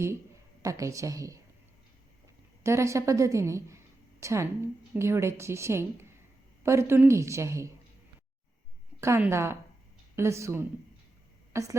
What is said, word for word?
टाकायची आहे. तर अशा पद्धतीने छान घेवड्याची शेंग परतून घ्यायची आहे. कांदा, लसूण असलं